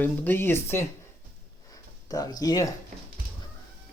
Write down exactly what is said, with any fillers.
Він буде їсти. Так, є.